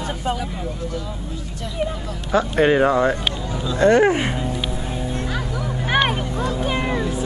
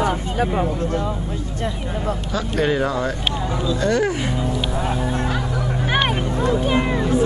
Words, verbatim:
Ah, elle est là, ouais. Euh...